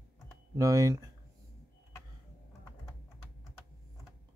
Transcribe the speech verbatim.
nine